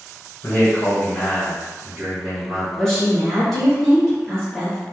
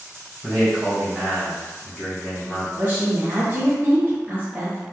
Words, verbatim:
They called me mad during many months. Was she mad, do you think? Asked Beth.